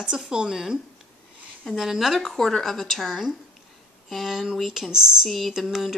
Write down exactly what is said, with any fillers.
That's a full moon. And then another quarter of a turn, and we can see the moon